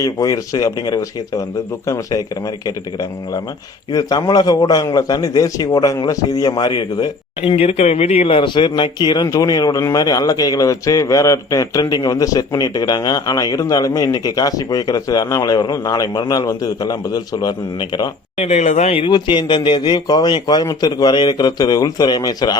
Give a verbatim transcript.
போயிருச்சு அப்படிங்கிற விஷயத்தை வந்து துக்கம் விசாரிக்கிற மாதிரி கேட்டுட்டு இருக்கிறாங்களாம. இது தமிழக ஊடகங்களை தாண்டி தேசிய ஊடகங்களை செய்தியாக மாறி இருக்குது. இங்கே இருக்கிற விடியல் அரசு நக்கீரன் ஜூனியருடன் மாதிரி அல்ல கைகளை வச்சு வேற ட்ரெண்டிங்கை வந்து செட் பண்ணிட்டு இருக்கிறாங்க. ஆனால் இருந்தாலுமே இன்னைக்கு காசி போய்க்கிற அண்ணாமலை அவர்கள் நாளை மறுநாள் வந்து இதுக்கெல்லாம் பதில் சொல்வார்னு நினைக்கிறோம். நிலையில தான் இருபத்தி ஐந்தாம் தேதி கோவை கோயம்புத்தூருக்கு வர இருக்கிற திரு உள்துறை அமைச்சர்